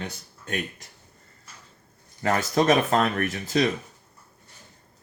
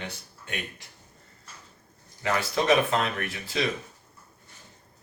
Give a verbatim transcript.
minus eight. Now I still got to find region two.